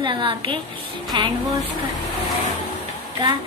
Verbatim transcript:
लगा के hand wash का